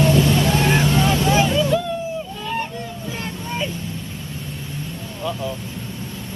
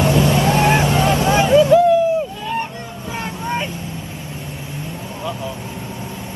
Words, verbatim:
Uh-oh.